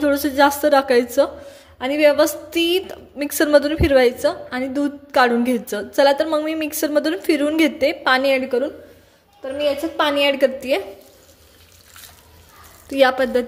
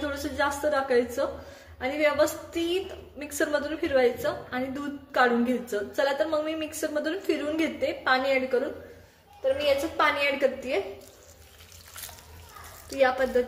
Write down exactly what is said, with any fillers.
थोडंसं जास्त टाकायचं आणि व्यवस्थित मिक्सरमधून फिरवायचं आणि दूध काढून घ्यायचं. चला तर मग मी मिक्सरमधून फिरवून घेते पाणी ॲड करून. तर मी याच्यात पाणी ॲड करते. या पद्धती